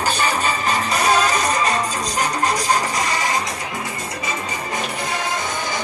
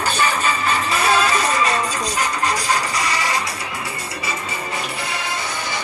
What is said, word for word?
(no speech)